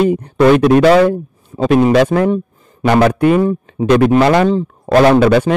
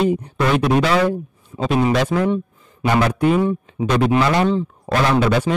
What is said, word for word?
তো এই তো হৃদয় ওপেনিং ব্যাটসম্যান। নাম্বার তিন ডেভিড মালান অলরাউন্ডার ব্যাটসম্যান।